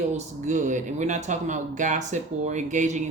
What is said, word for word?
feels good. And we're not talking about gossip or engaging in